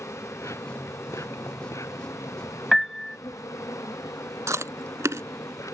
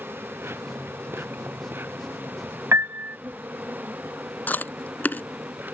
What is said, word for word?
(no speech)